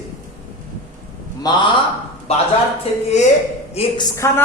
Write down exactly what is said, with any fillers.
মা বাজার থেকে এক্স খানা